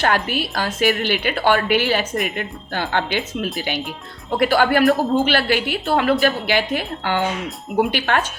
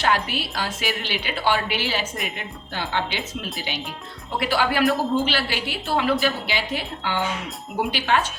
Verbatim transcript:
शादी से रिलेटेड और डेली लाइफ से रिलेटेड अपडेट्स मिलती रहेंगी। ओके, तो अभी हम लोग को भूख लग गई थी, तो हम लोग जब गए थे गुमटी पाँच